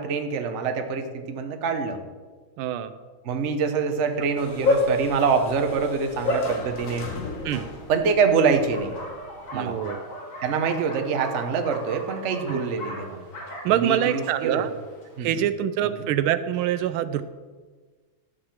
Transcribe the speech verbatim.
Train केलं. मला त्या परिस्थितीमधनं काढलं. हां. मग मी जसं-जसं ट्रेन होत गेलो, सरी मला ऑब्झर्व्ह करत होते चांगल्या पद्धतीने. हं. पण ते काही बोलायचे नाही मला. हो. त्यांना माहिती होतं, की हा चांगलं करतोय, पण काहीच बोलले नाही ते मला. मग मी मला एक एक दिवस सांगा, गेलो. हे हं. जे तुमचं फीडबॅकमुळे जो हा दृ